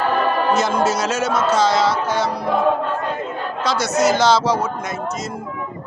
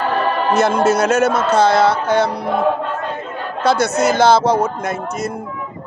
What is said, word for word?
Ngiyanibingelela emakhaya um kade silwa kwa Ward nineteen